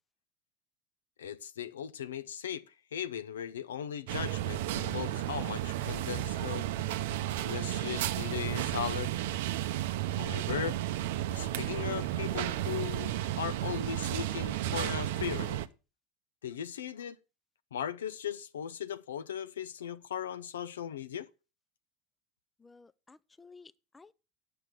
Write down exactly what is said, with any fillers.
It's the ultimate safe haven where the only judgment involves how much condensed milk, Nestle salad, verb. Speaking of people who are always eating for a fear, did you see that Marcus just posted a photo of his new car on social media? Well, actually, I